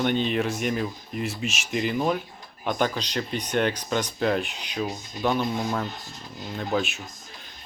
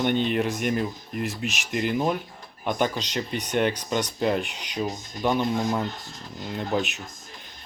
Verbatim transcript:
На ній роз'ємів ю ес бі чотири нуль, а також ще пі сі ай експрес п'ять, що в даний момент не бачу